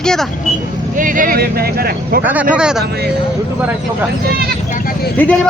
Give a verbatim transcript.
आता ठोका ठोका